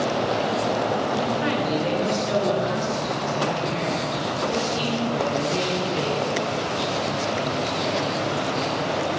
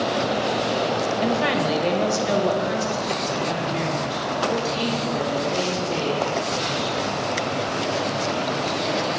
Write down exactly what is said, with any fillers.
And finally, they must know what constitutes a happy marriage, or teamwork or day-to-day.